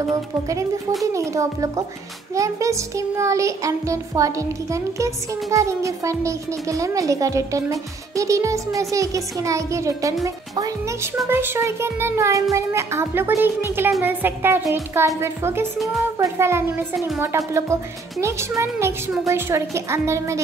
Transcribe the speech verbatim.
Pocket M P fourteen है तो आप लोग को गेम पे स्टीम में वाली एम टेन फोर्टीन की गन के स्किन का रिंग फन देखने के लिए मिलेगा रिटर्न में। ये तीनों इसमें से एक स्किन आएगी रिटर्न में। और नेक्स्ट मोबाइल स्टोर के अंदर नवंबर में आप लोग को देखने के लिए मिल सकता है रेड कारपेट फोकस न्यू और प्रोफाइल एनिमेशन इमोट आप लोग को next month next mobile store के अंदर में